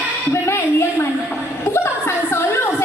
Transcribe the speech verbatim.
เป็นแม่เลี้ยงมันกูก็ต้องสั่งสอนลูก